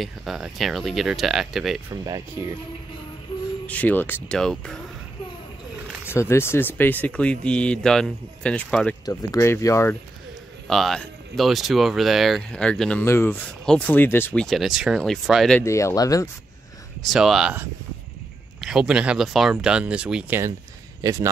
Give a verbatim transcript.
Uh, I can't really get her to activate from back here. She looks dope. So this is basically the done finished product of the graveyard. Uh, those two over there are gonna move hopefully this weekend. It's currently Friday the eleventh. So uh, hoping to have the farm done this weekend. If not,